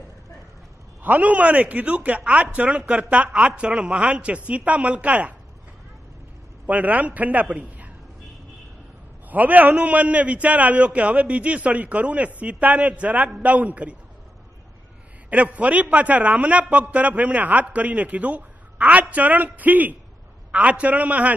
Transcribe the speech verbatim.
હનુમાને કીધું કે આ ચરણ કરતા આ ચરણ મહાન છે. સીતા મલકાયા પણ રામ ઠંડા પડી ગયા. હવે હનુમાનને વિચાર આવ્યો કે હવે બીજી સળી કરું ને સીતાને જરાક ડાઉન કરી. એટલે ફરી પાછા રામના પગ તરફ એમણે હાથ કરીને કીધું આ ચરણથી આ ચરણ મહાન